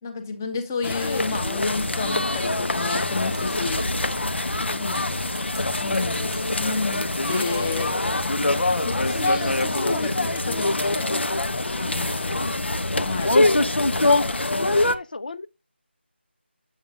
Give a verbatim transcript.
なんか自分でそういう、まあ、応援ツアー持ったりとかもやってましたし、うん、なので、c'est ce chanteur.